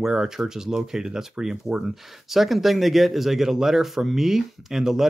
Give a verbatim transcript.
where our church is located. That's pretty important. Second thing they get is they get a letter from me, and the letter